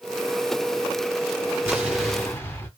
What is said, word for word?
(no speech)